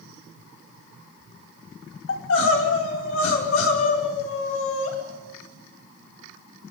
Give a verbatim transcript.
(no speech)